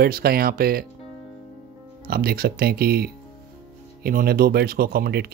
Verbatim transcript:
beds का यहाँ पे आप देख सकते हैं कि इन्होंने दो बेड्स को अकोमोडेट